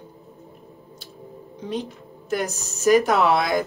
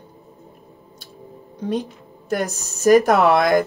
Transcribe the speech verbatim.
mitte seda, et